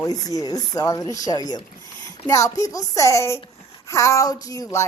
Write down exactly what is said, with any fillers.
always use, so I'm going to show you. Now, people say, how do you like